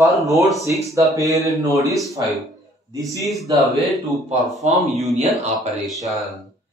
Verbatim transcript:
For node six, the parent node is five. This is the way to perform union operation.